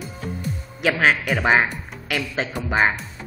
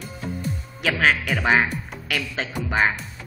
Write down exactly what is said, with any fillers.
Yamaha R ba M T không ba